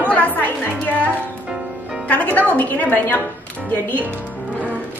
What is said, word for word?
Aku rasain aja. Karena kita mau bikinnya banyak. Jadi